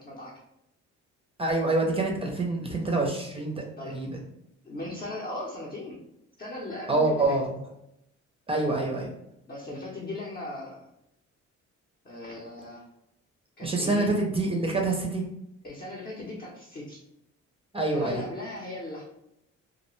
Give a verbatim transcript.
ايوه ايوه، دي كانت ألفين ألفين وتلاتة وعشرين طيب، تقريبا. من سنة اه سنتين، السنة اللي قبل اه اللي فاتت. اه، ايوه ايوه ايوه. بس اللي فاتت دي اللي احنا آه مش كانت السنه اللي ايه؟ فاتت دي اللي خدها السيتي؟ السنة اللي فاتت دي بتاعت السيتي. السنة ايوه اللي ايوه. قبلها هي اللي